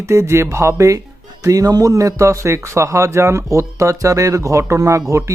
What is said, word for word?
যেভাবে তৃণমূল নেতা শেখ শাহজাহান অত্যাচারের ঘটনা ঘটিয়ে